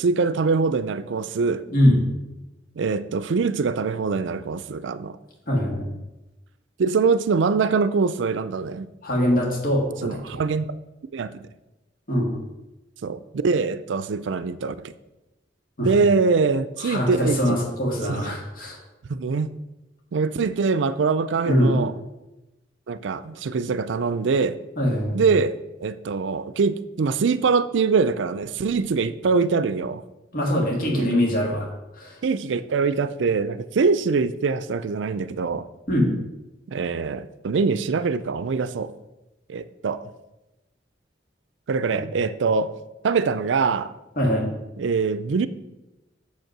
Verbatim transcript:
追加で食べ放題になるコース、うん、えーっと、フルーツが食べ放題になるコースがあるの。はい。で、そのうちの真ん中のコースを選んだのね。ハーゲンダッツと、そうね、ハーゲンダッツ目当てで。うん。そう。で、えっと、スイプランに行ったわけ。うん、で、ついて、ね、そうコースだな。ね。なんかついて、まあ、コラボカフェの、なんか、食事とか頼んで、うん、で、えっと、ケーキ、まあ、スイパラっていうぐらいだからね、スイーツがいっぱい置いてあるよ。まあそうね、ケーキのイメージあるわ。ケーキがいっぱい置いてあって、なんか全種類制覇したわけじゃないんだけど、うん。えー、メニュー調べるか思い出そう。えー、っと、これこれ、えー、っと、食べたのが、うん、えー、ブル